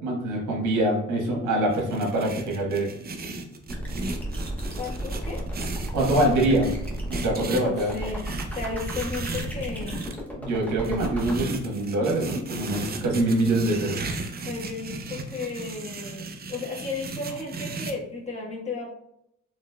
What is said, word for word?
mantener con vida eso a la persona para que tenga derecho. ¿Cuánto qué? ¿Cuánto valdría? La cosa de batalla. que... Yo creo que más de unos doscientos mil dólares, ¿no? Casi mil millones de dólares. Pues yo he visto que... O sea, sí he visto gente que literalmente va